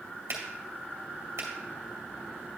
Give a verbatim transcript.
(no speech)